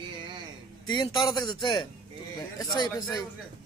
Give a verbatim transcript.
तीन तारा तक जाते हैं। ऐसा ही